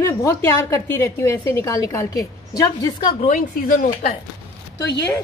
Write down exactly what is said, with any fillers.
मैं बहुत प्यार करती रहती हूँ ऐसे निकाल निकाल के। जब जिसका ग्रोइंग सीजन होता है तो ये